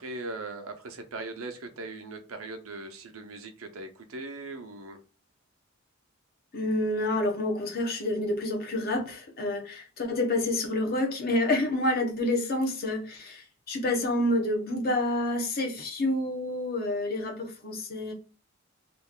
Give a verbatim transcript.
Après, euh, après cette période-là, est-ce que tu as eu une autre période de style de musique que tu as écouté ou... Non, alors moi au contraire, je suis devenue de plus en plus rap. Euh, toi, t'es passé sur le rock, mais euh, moi à l'adolescence, euh, je suis passée en mode Booba, Sefio, euh, les rappeurs français.